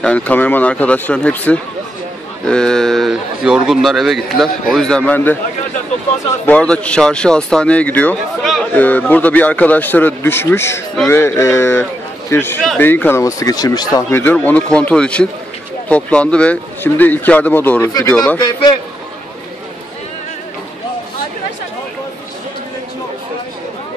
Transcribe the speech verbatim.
Yani kameraman arkadaşların hepsi e, yorgunlar, eve gittiler. O yüzden ben de bu arada çarşı hastaneye gidiyor. E, burada bir arkadaşları düşmüş ve e, bir beyin kanaması geçirmiş tahmin ediyorum. Onu kontrol için toplandı ve şimdi ilk yardıma doğru gidiyorlar.